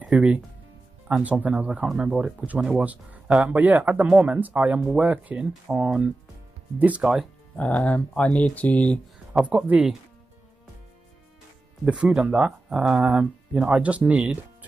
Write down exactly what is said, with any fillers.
Hui and something else. I can't remember what it, which one it was. Um, but yeah, at the moment I am working on this guy. Um, I need to. I've got the the food on that. Um, you know, I just need